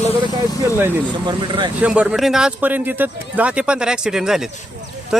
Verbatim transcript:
काय शंभर मीटर आहे शंभर मीटर आजपर्यंत इथं दहा ते पंधरा ऍक्सिडेंट झालेत. तर